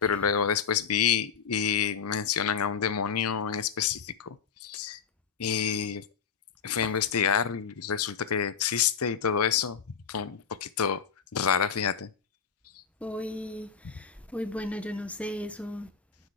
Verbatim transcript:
pero luego después vi y mencionan a un demonio en específico. Y fui a investigar y resulta que existe y todo eso. Fue un poquito rara, fíjate. Uy, uy, bueno, yo no sé eso.